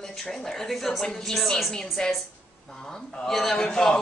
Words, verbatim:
the trailer. I think that's when he trailer. sees me and says, "Mom." Uh, yeah, that would probably.